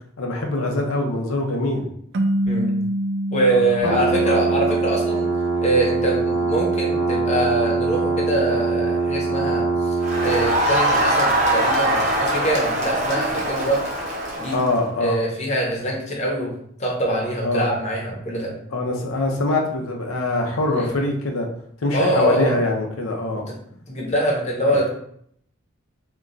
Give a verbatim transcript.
انا بحب الغزال قوي، منظره جميل. مم. وعلى فكرة على فكرة أصلا، آه، أنت ممكن تبقى نروح كده حاجة اسمها آه، تايم أصلا تقريبا أفريكان، لا اسمها أفريكان روك دي. اه آه، اه فيها غزلان كتير قوي، وبتطبطب عليها وتلعب اه معاها وكل ده. اه انا س- انا سمعت بتبقى حرة مم. فري كده، اه تمشي اه حواليها اه يعني وكده اه. وتجيب لها اللي هو